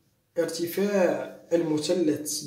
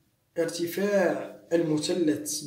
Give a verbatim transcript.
ارتفاع المثلث